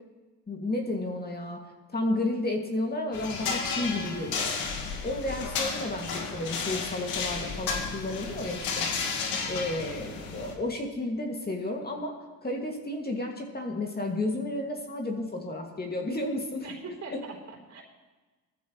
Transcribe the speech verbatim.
Ne deniyor ona ya? Tam grill de etmiyorlar ama daha daha çiğ gibi geliyor. Onun reaksiyonu da ben çok seviyorum. Soğuk salatalarda falan kullanılıyor ya işte. Ee, o şekilde de seviyorum ama karides deyince gerçekten mesela gözümün önüne sadece bu fotoğraf geliyor biliyor musun?